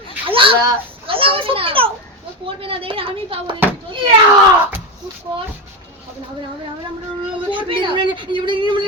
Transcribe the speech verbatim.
পড়বে না দেখি আমি পাবো না হবে না হবে না হবে না